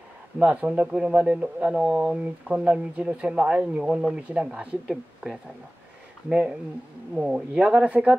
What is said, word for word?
まあそんな車であのこんな道の狭い日本の道なんか走ってくださいよ。ね、もう嫌がらせか